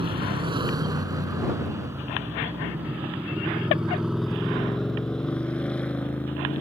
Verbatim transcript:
(no speech)